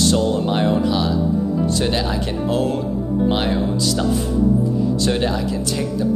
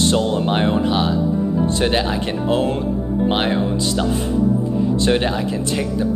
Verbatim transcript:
soul and my own heart so that I can own my own stuff, so that I can take the